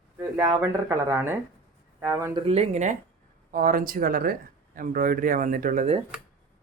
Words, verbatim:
Lavender കളറാണ്. ലാവണ്ടറിൽ ഇങ്ങനെ orange colour എംബ്രോയിഡറിയാണ് വന്നിട്ടുള്ളത്.